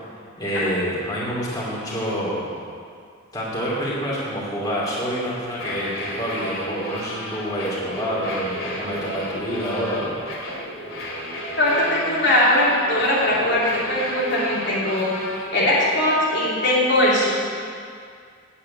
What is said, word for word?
Eh, a mí me gusta mucho tanto ver películas como jugar. Soy una persona que, que juega videojuegos. No sé si tú vayas a jugar o en alguna etapa de tu vida ahora. Ahorita tengo una, una computadora para jugar videojuegos, también tengo el Xbox y tengo el Switch.